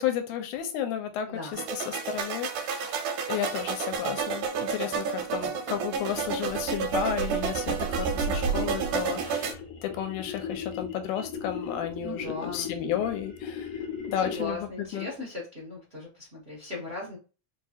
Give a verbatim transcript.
исходят в их жизни, но вот так вот Да. чисто со стороны. Я тоже согласна. Интересно, как там, как у кого сложилась судьба, или если это кто-то со школы, то ты помнишь их еще там подростком, а они Ну уже там с да, семьей. Да, очень согласна. любопытно. Интересно все-таки, ну, тоже посмотреть. Все мы разные.